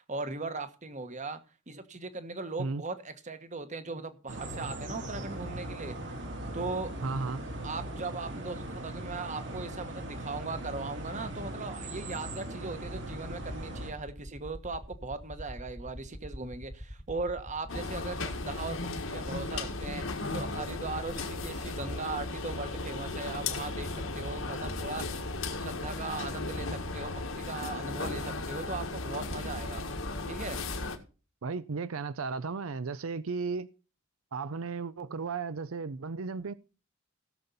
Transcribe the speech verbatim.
और river rafting हो गया। ये सब चीजें करने को लोग हम्म। बहुत एक्साइटेड होते हैं, जो मतलब बाहर से आते हैं ना उत्तराखंड घूमने के लिए। तो हाँ हाँ। आप जब आप दोस्तों को बताओगे मैं आपको ये सब मतलब दिखाऊंगा करवाऊंगा ना, तो मतलब ये यादगार चीजें होती है जो जीवन में करनी चाहिए हर किसी को। तो आपको बहुत मजा आएगा एक बार ऋषिकेश घूमेंगे। और आप जैसे अगर सप्ताह और किसी पे भरोसा रखते हैं तो हरिद्वार और ऋषिकेश की गंगा आरती तो वर्ल्ड फेमस है, आप वहाँ देख सकते हो, मतलब थोड़ा श्रद्धा का आनंद ले सकते हो, भक्ति का आनंद ले सकते हो, तो आपको बहुत मजा आएगा। ठीक है। भाई ये कहना चाह रहा था मैं, जैसे कि आपने वो करवाया जैसे बंदी जंपिंग।